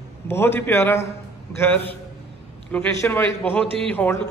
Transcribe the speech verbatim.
बहुत ही प्यारा घर, लोकेशन वाइज बहुत ही हॉट